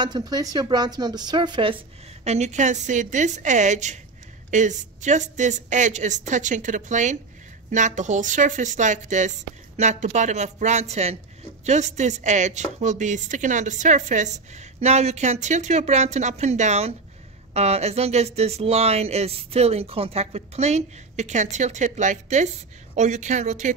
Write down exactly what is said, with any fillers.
And place your Bronson on the surface, and you can see this edge is just this edge is touching to the plane, not the whole surface like this, not the bottom of Bronson. Just this edge will be sticking on the surface. Now you can tilt your Bronson up and down. Uh, as long as this line is still in contact with plane, you can tilt it like this, or you can rotate